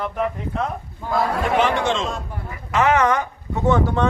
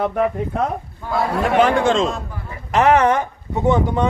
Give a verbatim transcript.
ਆਪਦਾ ਠੇਕਾ ਬੰਦ ਕਰੋ। ਆ ਭਗਵੰਤ ਮਾਨ